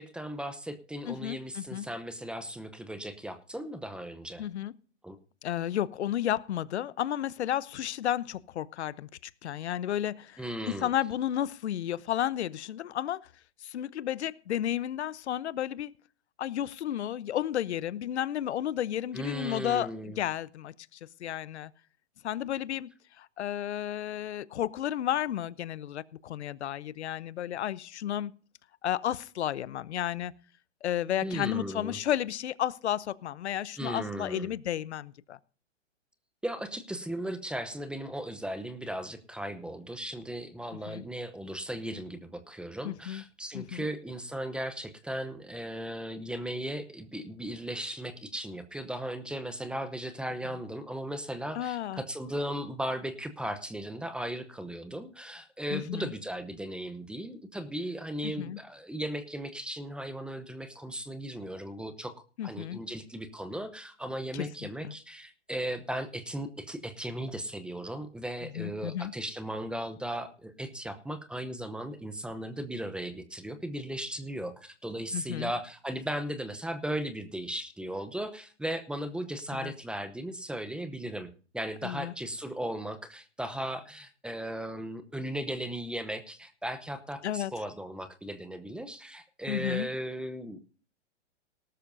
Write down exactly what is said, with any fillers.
Ten bahsettin, Hı onu hı. Hı yemişsin. hı. Sen mesela sümüklü böcek yaptın mı daha Hı önce? hı. Hı. Eee, yok, onu yapmadım ama mesela suşiden çok korkardım küçükken. Yani, böyle, Hımm. insanlar bunu nasıl yiyor falan diye düşündüm ama sümüklü böcek deneyiminden sonra, böyle, bir, "Ay, yosun mu? Onu da yerim, bilmem ne mi, onu da yerim." gibi bir moda Hımm. geldim açıkçası, yani. Sende böyle bir, eee, korkuların var mı genel olarak bu konuya dair? Yani, böyle, "Ay, şunu, eee, asla yemem." Yani, eee, veya "Kendi mutfağıma Hımm. şöyle bir şeyi asla sokmam." veya "Şuna asla Hımm. elimi değmem." gibi. Ya, açıkçası yıllar içerisinde benim o özelliğim birazcık kayboldu. Şimdi Hı hı. vallahi ne olursa yerim gibi Hı bakıyorum. hı. Hı hı. Çünkü insan gerçekten, eee, yemeği bi birleşmek için yapıyor. Daha önce mesela vejetaryendim ama mesela A! katıldığım barbekü partilerinde ayrı kalıyordum. Hı Eee, bu da hı. güzel bir deneyim değil. Tabii, Hı hani, hı. aaa, yemek yemek için hayvanı öldürmek konusuna girmiyorum. Bu çok, Hı hani, hı. incelikli bir konu ama yemek Kesinlikle. yemek Eee, ben etin eti et yemeyi de seviyorum Hı ve, hı. Hı ııı, hı. ateşte, mangalda, ııı, et yapmak aynı zamanda insanları da bir araya getiriyor ve birleştiriyor. Hı hı. Dolayısıyla, hani, bende de mesela böyle bir değişikliği oldu ve bana bu Çok güzel. cesaret verdiğini söyleyebilirim. Yani daha Evet. cesur olmak, daha, emm, önüne geleni yemek, belki hatta Evet. pısboğaz olmak bile denebilir. Hı hı. Eee